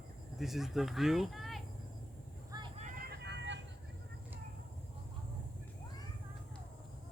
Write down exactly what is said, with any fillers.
This is the view.